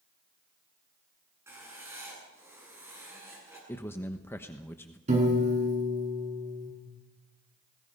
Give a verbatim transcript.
It was an impression which